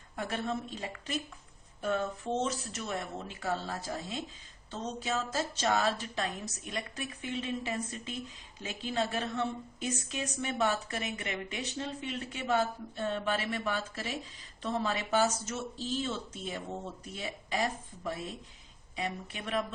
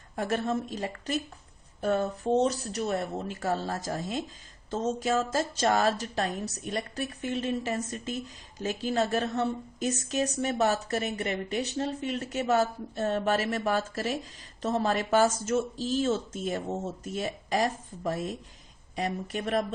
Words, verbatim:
अगर हम electric force जो है वो निकालना चाहें तो वो क्या होता है, charge times electric field intensity. लेकिन अगर हम इस केस में बात करें, ग्रेविटेशनल फील्ड के बात बारे में बात करें, तो हमारे पास जो E होती है वो होती है F बाय एम के बराबर।